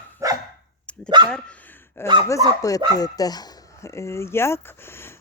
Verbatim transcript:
Тепер ви запитуєте, як